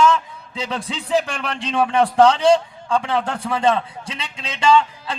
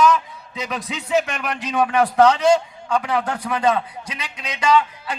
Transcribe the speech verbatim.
ਤੇ ਬਖਸ਼ੀਸ਼ ਪਹਿਲਵਾਨ ਜੀ ਨੂੰ ਆਪਣਾ ਉਸਤਾਦ ਆਪਣਾ ਦਰਸ਼ਕਾਂ ਦਾ ਜਿਨੇ ਕੈਨੇਡਾ